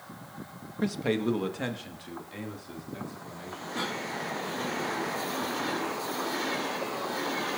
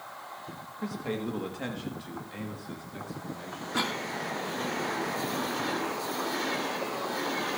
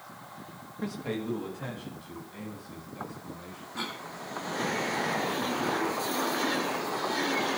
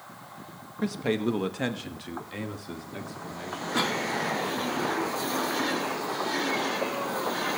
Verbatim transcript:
Chris paid little attention to Amos's explanation.